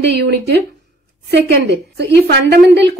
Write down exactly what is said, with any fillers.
Unit second. So ഈ fundamental